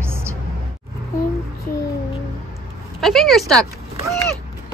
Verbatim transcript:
first. Thank you. My finger's stuck.